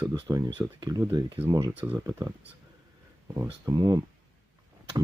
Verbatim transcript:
достойні все-таки люди, які зможуть це запитатися. Ось, тому